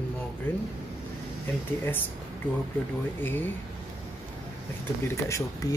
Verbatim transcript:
Morgan M T S dua puluh dua A. Kita beli dekat Shopee.